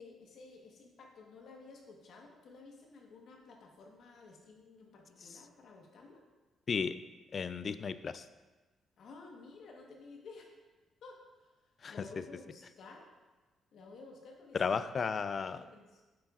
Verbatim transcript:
Ese, ese impacto no la había escuchado. ¿Tú la viste en alguna plataforma de streaming en particular para buscarla? Sí, en Disney Plus. Ah, mira, no tenía idea. La voy Sí, a sí, sí. buscar. La voy a buscar porque sí me llama mucho la Trabaja, atención.